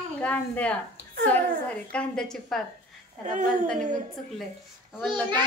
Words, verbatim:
कांद्या sorry sorry कांद्याची पात त्याला बोलताना मी चुकले बोललं